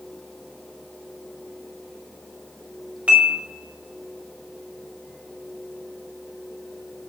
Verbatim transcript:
(no speech)